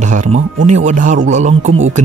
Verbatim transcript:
Dharma, uni wadhar ulalangkum uken